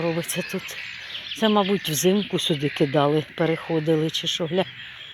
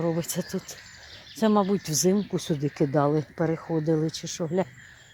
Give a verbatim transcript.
робиться тут. Це, мабуть, взимку сюди кидали, переходили чи що. Гля.